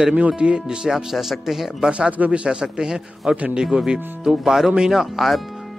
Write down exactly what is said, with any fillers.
गर्मी होती है जिसे आप सह सकते हैं, बरसात को भी सह सकते हैं और ठंडी को भी। तो बारह महीना आप